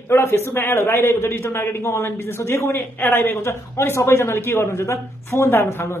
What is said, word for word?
एउटा फेसबुकमा एडहरु आइरहेको छ डिजिटल मार्केटिङको अनलाइन बिजनेसको जेको पनि एड आइरहेको छ अनि सबैजनाले के गर्नुहुन्छ त फोन धार्न थाल्नुहुन्छ